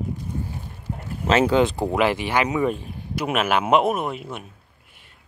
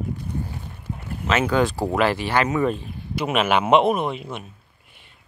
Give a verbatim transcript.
Mà anh cơ củ này thì hai mươi, chung là làm mẫu thôi chứ còn